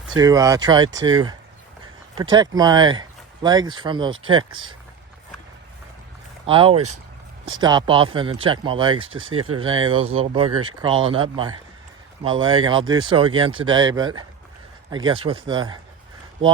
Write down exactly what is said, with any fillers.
to uh, try to protect my legs from those ticks. I always stop often and check my legs to see if there's any of those little boogers crawling up my my leg, and I'll do so again today. But I guess with the